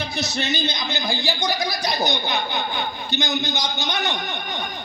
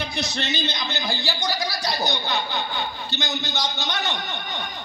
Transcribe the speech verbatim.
श्रेणी में अपने भैया को रखना चाहते हो कि मैं उनकी बात न मानूं?